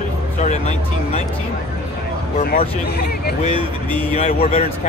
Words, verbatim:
Started in nineteen nineteen. We're marching with the United War Veterans